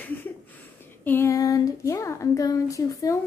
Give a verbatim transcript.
And yeah, I'm going to film